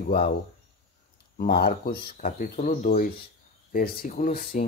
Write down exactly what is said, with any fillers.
igual. Marcos, capítulo dois, versículo cinco.